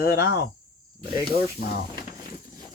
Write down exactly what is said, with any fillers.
cut off, big or small.